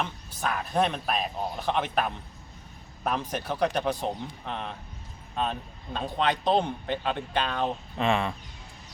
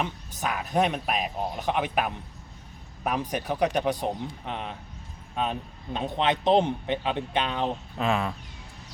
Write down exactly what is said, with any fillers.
ำสาดให้มันแตกออกแล้วเขาเอาไปตำตำเสร็จเขาก็จะผสมอ่าอ่าหนังควายต้มไปเอาเป็นกาวอ่า